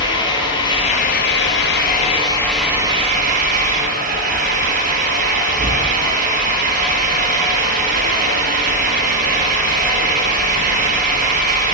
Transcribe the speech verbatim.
(no speech)